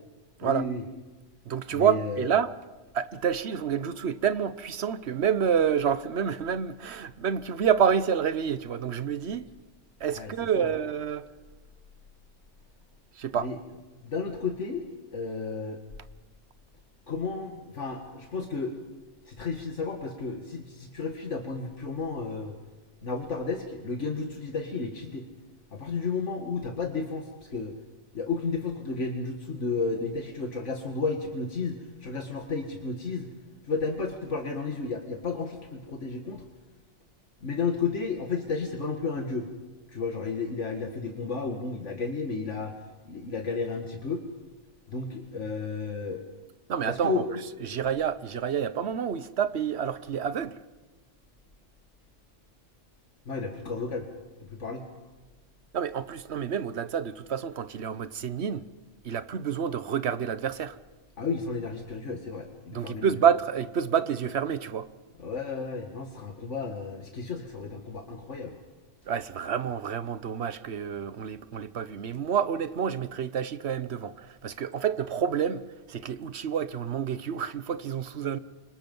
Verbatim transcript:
Voilà. Oui, oui. Donc tu Mais vois, et euh, là, à Itachi, son genjutsu est tellement puissant que même, euh, genre, même, même, même Kyuubi a pas réussi à le réveiller, tu vois. Donc je me dis, est-ce ouais, que... c'est ça. euh, je sais pas. Mais d'un autre côté, euh, comment. Enfin, je pense que c'est très difficile de savoir parce que si, si tu réfléchis d'un point de vue purement euh, Narutardesque, le Genjutsu d'Itachi il est cheaté. À partir du moment où t'as pas de défense, parce que il n'y a aucune défense contre le Genjutsu de, de Itachi, tu vois, tu regardes son doigt, il t'hypnotise, tu regardes son orteil, il t'hypnotise, tu vois, t'as même pas le truc de pas le regarder dans les yeux, il n'y a, y a pas grand chose qui peut te protéger contre. Mais d'un autre côté, en fait, Itachi c'est pas non plus un dieu. Tu vois, genre il, il a, il a fait des combats où bon, il a gagné, mais il a, il a galéré un petit peu. Donc, euh, Non mais est-ce attends, en que. plus, Jiraya, Jiraya, il n'y a pas un moment où il se tape et- alors qu'il est aveugle. Non, il a plus de corps vocal, il peut plus parler. Non mais en plus, non mais même au-delà de ça, de toute façon, quand il est en mode Sennin, il a plus besoin de regarder l'adversaire. Ah oui, sans l'énergie spirituelle, c'est vrai. Il peut Donc faire il des peut se trucs. battre, il peut se battre les yeux fermés, tu vois. Ouais, ouais, ouais, non, ce sera un combat. euh, Ce qui est sûr, c'est que ça va être un combat incroyable. Ouais, c'est vraiment, vraiment dommage qu'on ne l'ait on l'ait pas vu. Mais moi, honnêtement, je mettrais Itachi quand même devant. Parce que, en fait, le problème, c'est que les Uchiwa qui ont le Mangekyo, une fois qu'ils ont sous un